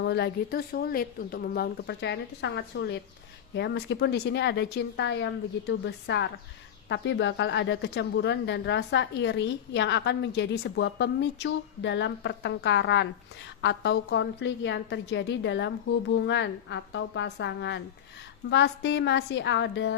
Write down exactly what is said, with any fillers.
lagi itu sulit untuk membangun kepercayaan, itu sangat sulit ya. Meskipun di sini ada cinta yang begitu besar, tapi bakal ada kecemburuan dan rasa iri yang akan menjadi sebuah pemicu dalam pertengkaran atau konflik yang terjadi dalam hubungan atau pasangan. Pasti masih ada